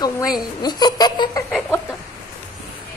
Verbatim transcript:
ごめん。